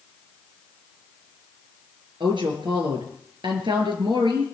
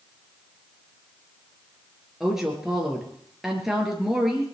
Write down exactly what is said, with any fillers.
Ojo followed, and found it more easy